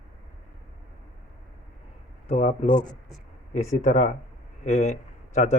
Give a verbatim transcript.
तो आप लोग इसी तरह ये चादर